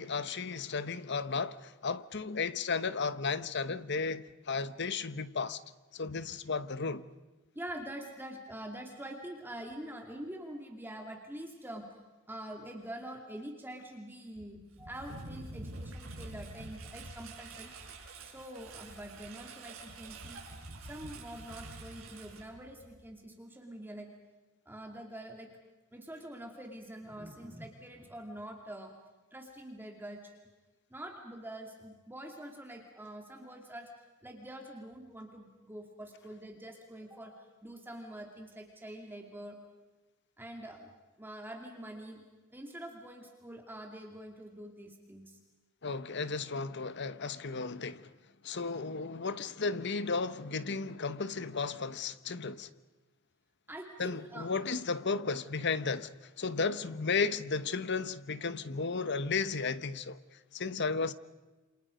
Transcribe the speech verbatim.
or she is studying or not, up to eighth standard or ninth standard, they has they should be passed. So this is what the rule. Yeah, that's that's uh, that's true. I think uh, in uh, India only we have at least uh, uh, a girl or any child should be have his education till uh, tenth. It's compulsory. So, uh, but then also like we can see some are not going to work nowadays. We can see social media like uh, the girl like it's also one of a reason uh, since like parents are not uh, trusting their girls, not the girls, boys also like uh, some boys are like they also don't want to go for school, they're just going for do some uh, things like child labor and uh, uh, earning money instead of going school, uh, they're going to do these things. Okay, I just want to uh, ask you one thing. So, what is the need of getting compulsory pass for the children? I Then, think uh, what is the purpose behind that? So that makes the children becomes more uh, lazy. I think so. Since I was